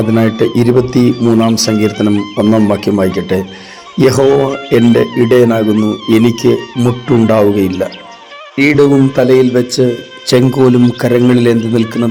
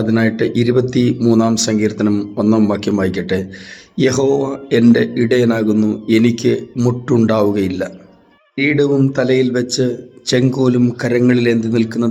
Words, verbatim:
അതിനായിട്ട് ഇരുപത്തി മൂന്നാം സങ്കീർത്തനം ഒന്നാം വാക്യം വായിക്കട്ടെ. യഹോവ എൻ്റെ ഇടയനാകുന്നു, എനിക്ക് മുട്ടുണ്ടാവുകയില്ല. ഈടവും തലയിൽ വെച്ച് ചെങ്കോലും കരങ്ങളിലേന്തി നിൽക്കുന്ന